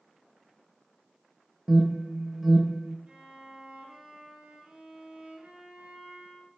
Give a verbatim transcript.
(no speech)